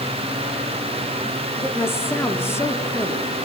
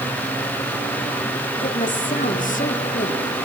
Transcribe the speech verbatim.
It must sound so pretty.